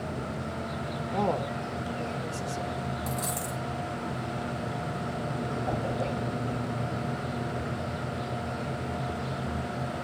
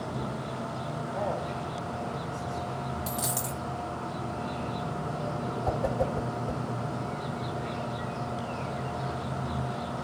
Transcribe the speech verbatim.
Oh.